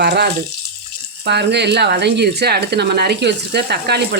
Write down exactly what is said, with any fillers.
வராது. பாருங்கள் எல்லாம் வதங்கிருச்சு. அடுத்து நம்ம நறுக்கி வச்சுருக்க தக்காளி பழத்தை